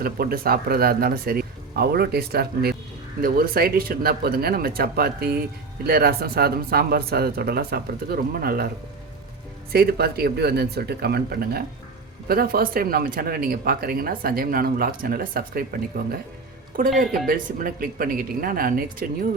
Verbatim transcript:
அதில் போட்டு சாப்பிட்றதா இருந்தாலும் சரி அவ்வளோ டேஸ்ட்டாக இருக்கும். இந்த ஒரு சைட் டிஷ் இருந்தால் போதுங்க, நம்ம சப்பாத்தி இல்லை ரசம் சாதம் சாம்பார் சாதத்தோடலாம் சாப்பிட்றதுக்கு ரொம்ப நல்லாயிருக்கும். செய்து பார்த்துட்டு எப்படி வந்ததுன்னு சொல்லிட்டு கமெண்ட் பண்ணுங்கள். இப்போ தான் ஃபர்ஸ்ட் டைம் நம்ம சேனலை நீங்கள் பார்க்குறீங்கன்னா சஞ்சய் நானும் விலாக் சேனலை சப்ஸ்கிரைப் பண்ணிக்கோங்க. கூடவே இருக்க பெல் சிம்பிளை கிளிக் பண்ணிக்கிட்டிங்கன்னா நான் நெக்ஸ்ட்டு நியூ